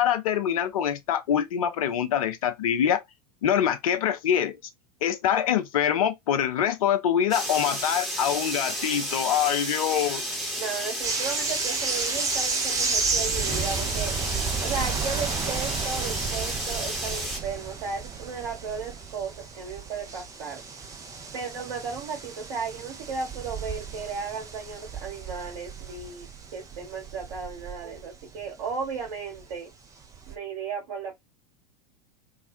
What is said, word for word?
para terminar con esta última pregunta de esta trivia, Norma, ¿qué prefieres? ¿Estar enfermo por el resto de tu vida o matar a un gatito? ¡Ay, Dios! No, definitivamente preferiría estar enfermo el resto de mi vida, porque, o sea, yo detesto, detesto estar enfermo, o sea, es una de las peores cosas que a mí me puede pasar. Pero matar a un gatito, o sea, yo no siquiera puedo ver que le hagan daño a los animales, ni que estén maltratados, ni nada de eso, así que obviamente me iría por la